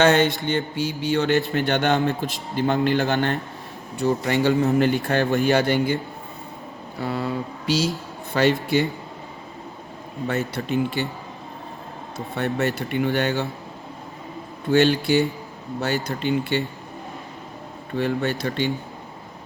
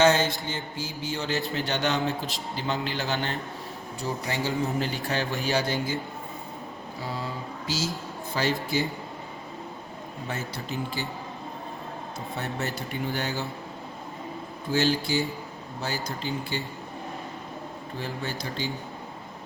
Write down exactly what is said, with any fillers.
है, इसलिए P B और एच में ज़्यादा हमें कुछ दिमाग नहीं लगाना है। जो ट्रायंगल में हमने लिखा है वही आ जाएंगे। पी फाइव के बाई थर्टीन के, तो फाइव बाई थर्टीन हो जाएगा। ट्वेल्व के बाई थर्टीन के, ट्वेल्व बाई थर्टीन।